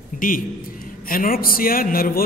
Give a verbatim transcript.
D. Anorexia nervosa